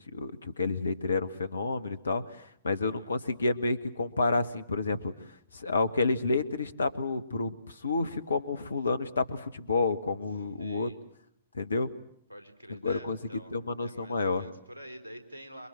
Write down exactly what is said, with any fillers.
que o Kelly Slater era um fenômeno e tal, mas eu não conseguia meio que comparar assim, por exemplo, o Kelly Slater está pro, pro surf como o fulano está pro futebol, como o outro, Sim, entendeu? pode crer. Agora eu É, consegui ter então, uma tem noção mais ou maior. menos por aí. Daí tem lá.